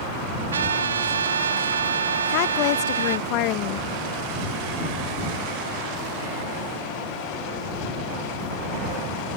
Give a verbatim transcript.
Pat glanced at her inquiringly.